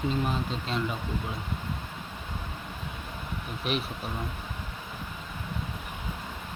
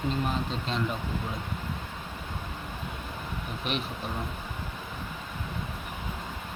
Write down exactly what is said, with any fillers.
માં તો ધ્યાન રાખવું પડે. તો જોઈ શકો છો